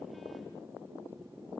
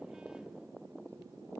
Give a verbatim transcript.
(no speech)